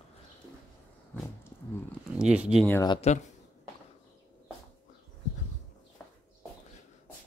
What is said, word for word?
Есть генератор.